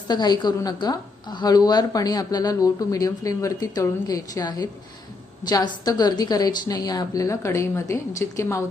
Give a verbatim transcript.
जास्त घाई करू नका, हळूवारपणे आपल्याला लो टू मीडियम फ्लेमवरती तळून घ्यायचे आहेत. जास्त गर्दी करायची नाही आहे आपल्याला कढईमध्ये. जितके माव